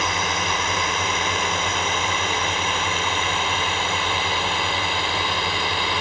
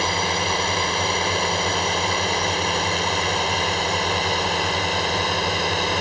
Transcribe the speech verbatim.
(no speech)